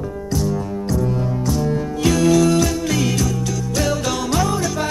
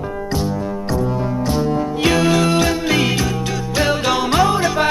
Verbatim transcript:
(no speech)